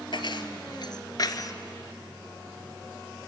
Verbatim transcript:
(no speech)